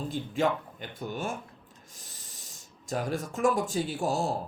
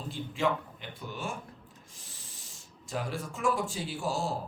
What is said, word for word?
전기력 F. 자, 그래서 쿨럼b 법칙이고